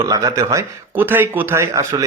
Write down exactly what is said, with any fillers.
লাগাতে হয়, কোথায় কোথায় আসলে